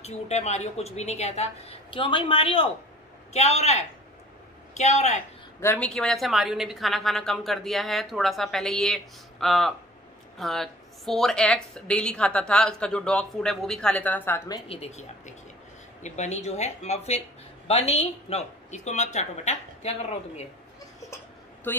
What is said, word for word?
Cute है Mario, कुछ भी नहीं कहता। क्यों भाई मारियो, क्या हो रहा है, क्या हो रहा है? गर्मी की वजह से मारियो ने भी खाना खाना कम कर दिया है थोड़ा सा। पहले ये फोर एग्स डेली खाता था, उसका जो डॉग फूड है वो भी खा लेता था साथ में। ये देखिए, आप देखिए ये बनी जो है, फिर बनी नो, इसको मत चाटो बेटा, क्या कर रहा हो तुम ये?